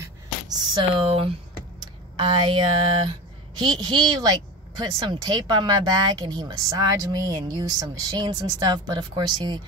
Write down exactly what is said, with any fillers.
So I, uh, he, he like put some tape on my back and he massaged me and used some machines and stuff. But of course he